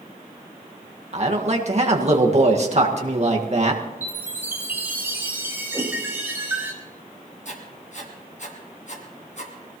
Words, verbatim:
I don't like to have little boys talk to me like that.